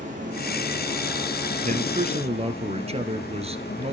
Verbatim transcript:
Then piercing the love for each other was no